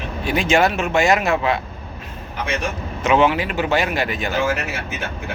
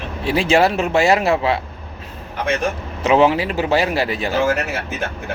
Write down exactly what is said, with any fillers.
Ini jalan berbayar nggak Pak? Apa itu? Terowongan ini berbayar nggak ada jalan? Terowongan ini nggak, tidak, tidak.